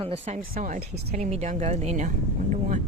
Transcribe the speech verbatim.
On the same side, he's telling me don't go there now. Wonder why.